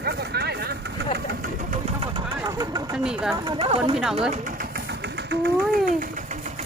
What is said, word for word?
ทั้งนี้ก็คนพี่น้องเลยโอ้ย